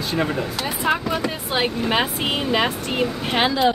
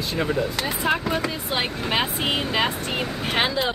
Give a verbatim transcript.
She never does. Let's talk about this like messy, nasty panda